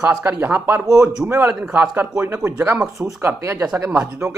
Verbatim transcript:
खासकर यहाँ पर वो जुमे वाले दिन खासकर कोई ना कोई जगह मखसूस करते हैं, जैसा कि मस्जिदों के